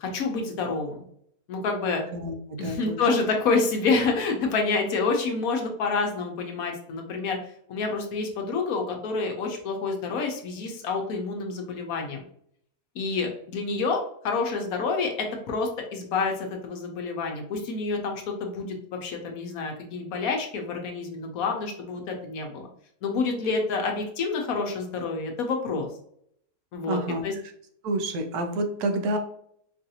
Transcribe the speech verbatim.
Хочу быть здоровым. Ну, как бы, Да, да, тоже точно. такое себе понятие. Очень можно по-разному понимать это. Например, у меня просто есть подруга, у которой очень плохое здоровье в связи с аутоиммунным заболеванием. И для неё хорошее здоровье- это просто избавиться от этого заболевания. Пусть у неё там что-то будет, вообще там, не знаю, какие-нибудь болячки в организме, но главное, чтобы вот это не было. Но будет ли это объективно хорошее здоровье- это вопрос. Вот, и то Ага. есть Слушай, а вот тогда